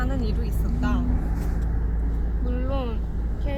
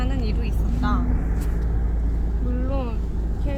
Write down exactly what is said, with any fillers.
하는 일도 있었다. 물론